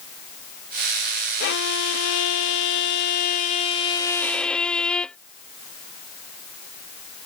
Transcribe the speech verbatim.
(no speech)